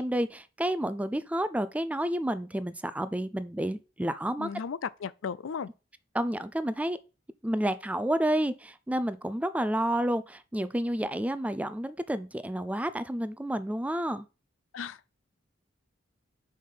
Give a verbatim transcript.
đi, cái mọi người biết hết rồi cái nói với mình thì mình sợ bị mình bị lỡ mất Ừm, cái hông có cập nhật được, đúng hông? Công nhận cái mình thấy mình lạc hậu quá đi, nên mình cũng rất là lo luôn, nhiều khi như vậy á mà dẫn đến cái tình trạng là quá tải thông tin của mình luôn á.